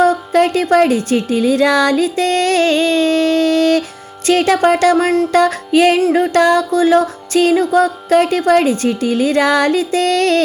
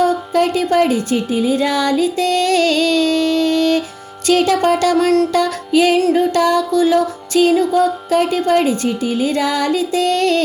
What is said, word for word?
ఒక్కటి పడి చిటిలి రాలితే చిటపటమంట ఎండుటాకులో చినుకొక్కటి పడి చిటిలి రాలితే